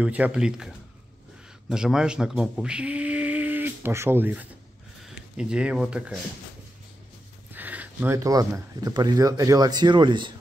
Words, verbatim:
И у тебя плитка. Нажимаешь на кнопку, пошел лифт. Идея вот такая. Но это ладно, это порелаксировались,